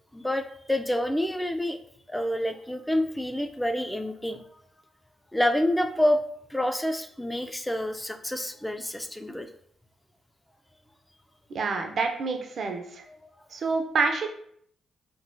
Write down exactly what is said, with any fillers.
but the journey will be uh, like you can feel it very empty. Loving the po- process makes uh, success very sustainable. Yeah, that makes sense. So, passion